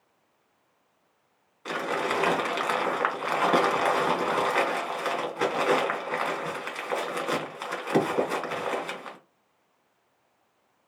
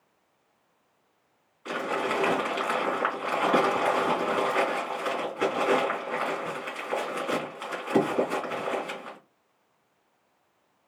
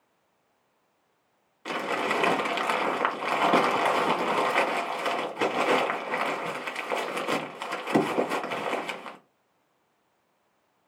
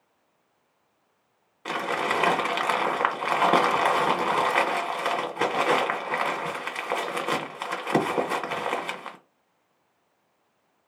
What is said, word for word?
(no speech)